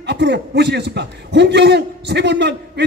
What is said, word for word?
앞으로 모시겠습니다. 홍경욱 세 번만 외